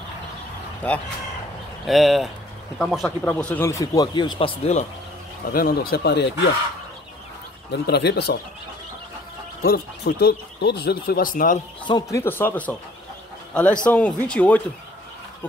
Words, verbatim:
Tá? É, tentar mostrar aqui pra vocês onde ficou aqui o espaço dele, ó. Tá vendo onde eu separei aqui, ó? Dando pra ver, pessoal? Todo, foi todo, todos eles foi vacinado. São trinta só, pessoal. Aliás, são vinte e oito.